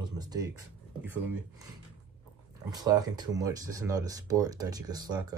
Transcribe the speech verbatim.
those mistakes. You feel me? I'm slacking too much. This is not a sport that you can slack